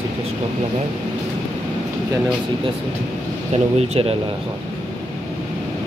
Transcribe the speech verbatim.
सीटे स्टॉप लगा है क्या वील चेयर है।